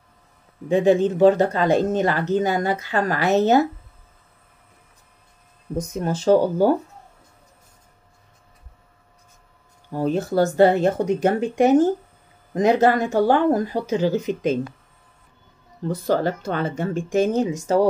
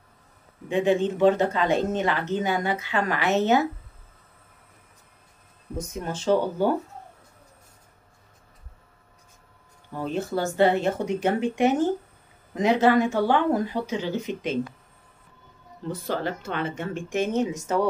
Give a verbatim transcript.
ده دليل بردك على ان العجينة ناجحة معايا. بصي ما شاء الله اهو. يخلص ده ياخد الجنب التاني ونرجع نطلعه ونحط الرغيف التاني. بصوا قلبته على الجنب التاني اللي استوى